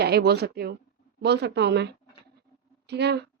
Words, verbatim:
क्या ही बोल सकती हूँ बोल सकता हूँ मैं, ठीक है।